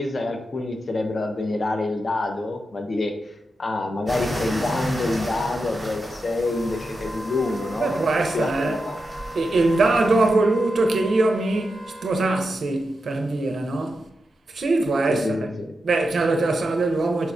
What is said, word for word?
alcuni inizierebbero a venerare il dado, ma dire ah, magari stai dando il dado per il sei invece che l'uno, no? Beh, può essere, eh. Il dado ha voluto che io mi sposassi, per dire, no? Sì, può essere. Sì, sì. Beh, chiaro che la storia dell'uomo